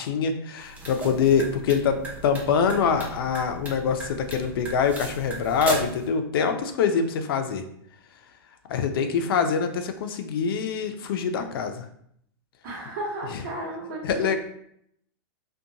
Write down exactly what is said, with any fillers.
para poder, porque ele tá tampando a, a, o negócio que você tá querendo pegar e o cachorro é bravo, entendeu? Tem outras coisinhas para você fazer. Aí você tem que ir fazendo até você conseguir fugir da casa. Caramba, é